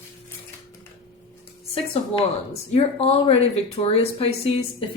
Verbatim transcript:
Six of Wands. You're already victorious, Pisces. If